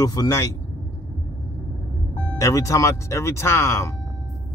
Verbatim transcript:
Beautiful night. Every time I, every time